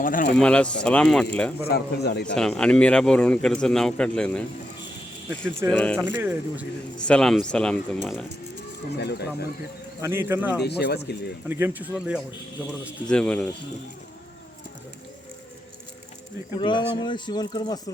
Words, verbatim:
तुम्हाला सलाम म्हटलं सलाम आणि मीरा बोरवणकरचं नाव काढलं ना, सलाम सलाम तुम्हाला. आणि त्यांना आणि गेमची सुद्धा लई आवड जबरदस्त जबरदस्त. शिवणकर मास्तर